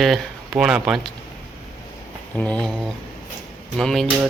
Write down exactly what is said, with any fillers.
પોણા પાંચ અને મમ્મી જો